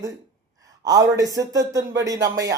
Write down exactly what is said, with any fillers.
அவருடைய சித்தத்தின்படி நம்மை